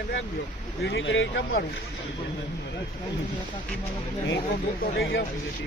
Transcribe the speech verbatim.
રાખજો બીજી કરી તમારું હું તો ગઈ